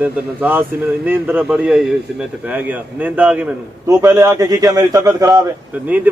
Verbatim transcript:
नजाज सी मैंने नींद बड़ी आई हुई सी, मैं पै गया, नींद आ गई मैनू। तू पहले आके की क्या मेरी तबीयत खराब है? नींद